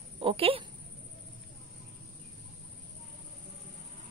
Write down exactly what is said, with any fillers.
Okay.